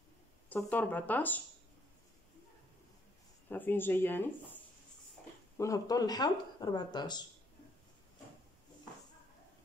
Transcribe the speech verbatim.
ثبتوا أربعطاش ها فين جاياني، ونهبطوا للحوض أربعطاش.